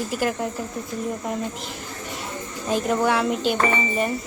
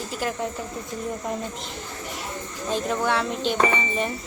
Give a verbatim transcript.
तिकडे काय करते चुलीवर काय माहिती. इकडे बघा आम्ही टेबल आणलं